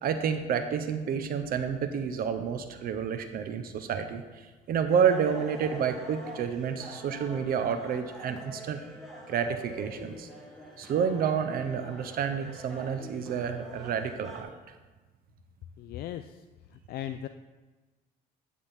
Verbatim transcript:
I think practicing patience and empathy is almost revolutionary in society. In a world dominated by quick judgments, social media outrage, and instant gratifications, slowing down and understanding someone else is a radical act. Yes, and the